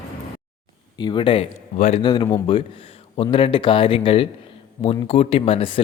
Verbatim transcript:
ഇവിടെ വരുന്നതിന് മുമ്പ് ഒന്ന് രണ്ട് കാര്യങ്ങൾ മുൻകൂട്ടി മനസ്സിൽ